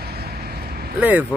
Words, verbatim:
Levou.